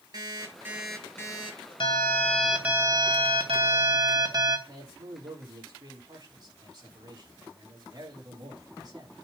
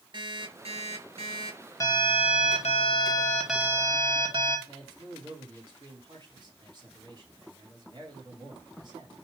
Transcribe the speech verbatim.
And it's moved over the extreme partial separation, and there's very little more to be said.